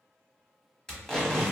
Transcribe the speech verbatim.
(no speech)